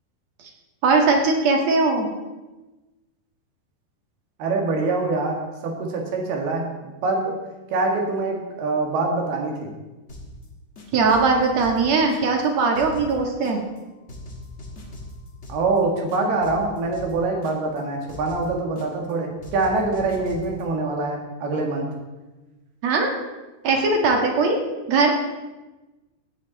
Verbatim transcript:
और सचिन कैसे हो? अरे बढ़िया हूँ यार, सब कुछ अच्छा ही चल रहा है। पर क्या है कि तुम्हें एक अ, बात बतानी थी। क्या बात बतानी है? क्या छुपा रहे हो अपनी दोस्त से? ओ, छुपा के आ रहा हूँ। मैंने तो बोला एक बात बताना है, छुपाना होता तो बताता थोड़े। क्या है ना कि मेरा एंगेजमेंट होने वाला है अगले मंथ। हाँ, ऐसे बताते कोई? घर